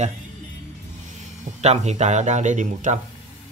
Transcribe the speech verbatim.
một trăm hiện tại nó đang để điểm một trăm.